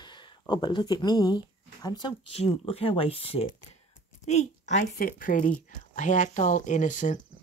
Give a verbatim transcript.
Oh, but look at me. I'm so cute. Look how I sit. See, I sit pretty. I act all innocent.